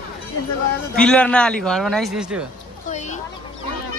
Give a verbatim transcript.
pillar नहाली घर बनाइस् त्यस्तो